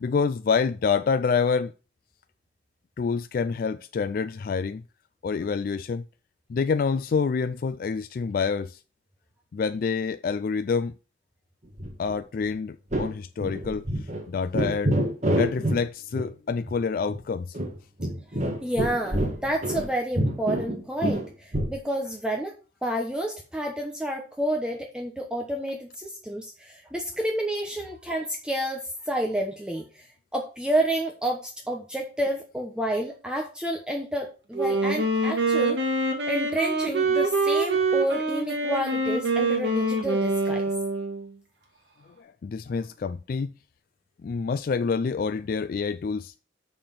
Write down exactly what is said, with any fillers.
Because while data driven tools can help standards hiring or evaluation, they can also reinforce existing bias when the algorithm are trained on historical data and that reflects uh, unequal outcomes. Yeah, that's a very important point because when biased patterns are coded into automated systems, discrimination can scale silently, appearing ob- objective while actual inter- while and actual entrenching the same old inequalities under a digital disguise. This means company must regularly audit their A I tools